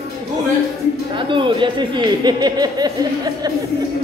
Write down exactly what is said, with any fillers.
Tuh, kan? Satu, dia sisi.